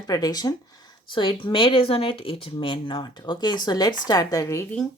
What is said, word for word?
prediction. So it may resonate, it may not. Okay, so let's start the reading.